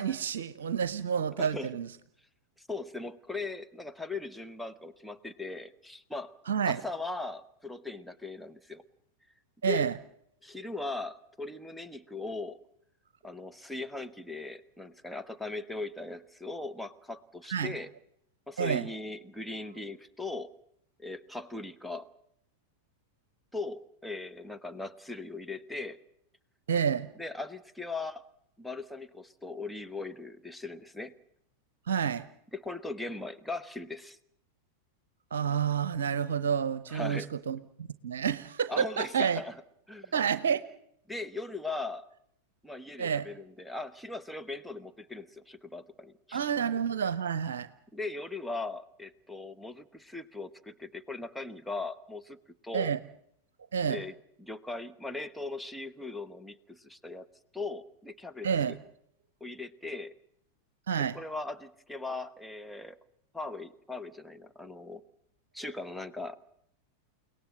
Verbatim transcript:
日同じものを食べてるんですか？そうですね。もうこれ、なんか食べる順番とかも決まってて、まあ、はい。朝はプロテインだけなんですよ。で、え昼は鶏胸肉を、あの、炊飯器で、なんですかね、温めておいたやつを、まあ、カットしえ、はい。て、まあ、それえにグリーンリーフと、えーパプリカと、えーなんかナッツ類を入れて、ええで、味付けはバルサミコ酢とオリーブオイルでしてるんですね。はい。で、これと玄米が昼です。ああ、なるほど。うちの息子はい。と思いますね。あ、本当ですはい。か？ はい。で、夜は、まあ家で食べるええんで、あ、昼はそれを弁当で持ってってるんですよ、職場とかに。ああ、なるほど。はいはい。で、夜は、えっと、もずくスープを作ってて、これ中身がもずくと、ええええー魚介、まあ冷凍のシーフードのミックスしたやつと、で、キャベツええを入れて、で、これはい。は味付けは、えー、パーウェイ、パーウェイじゃないな、あの、中華のなんか、